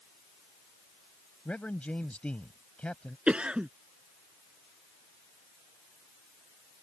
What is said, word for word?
Reverend James Dean, Captain